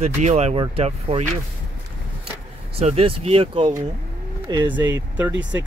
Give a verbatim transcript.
The deal I worked up for you. So this vehicle is a thirty-six